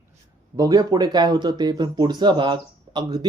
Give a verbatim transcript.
बघूया पुढे काय होतं ते. पण पुढचा भाग अगदी